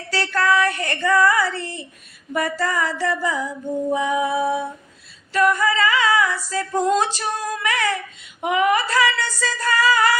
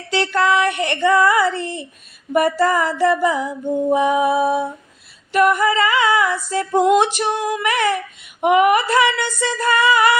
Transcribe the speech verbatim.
काहे घारी बता द बबुआ। तोहरा से पूछूं मैं ओ धनुष धारी